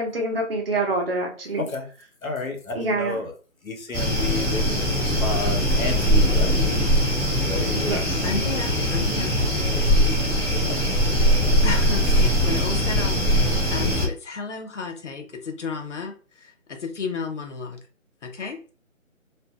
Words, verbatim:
Taking the P T R order actually. Okay. All right. I yeah. know E C M D, business response, and P T R. Yes, I'm here. I'm here. We're all set up. Um, so it's Hello Heartache. It's a drama. It's a female monologue. Okay?